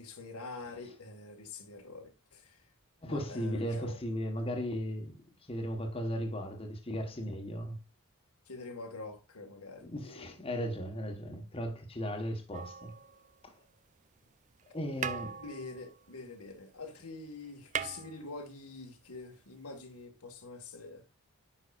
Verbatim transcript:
i suoi rari eh, rissimi errori. È possibile, è Eh, possibile, magari chiederemo qualcosa a riguardo, di spiegarsi meglio. chiederemo a Grok magari. Sì, hai ragione, hai ragione, però che ci darà le risposte. E Bene, bene, bene. Altri possibili luoghi che immagini possono essere